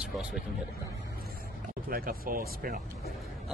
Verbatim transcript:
Cross we can get it done. Look like a full spin-off.